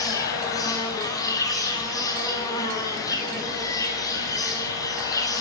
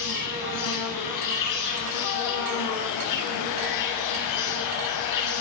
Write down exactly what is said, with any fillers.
(no speech)